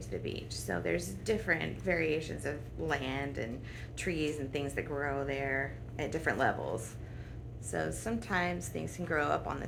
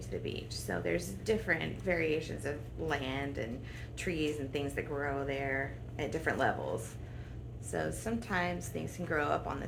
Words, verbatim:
to the beach. So there's different variations of land and trees and things that grow there at different levels. So sometimes things can grow up on the